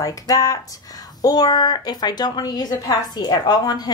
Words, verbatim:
like that. Or if I don't want to use a passy at all on him,